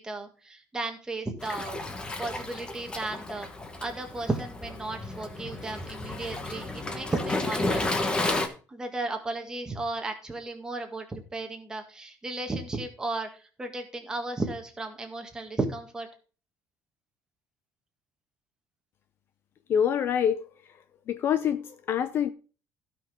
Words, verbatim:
uh, than face the possibility than the other person may not forgive them immediately. It makes me wonder whether apologies are actually more about repairing the relationship or protecting ourselves from emotional discomfort. You're right, because it's as the